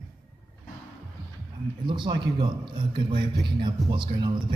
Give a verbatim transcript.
Um, it looks like you've got a good way of picking up what's going on with the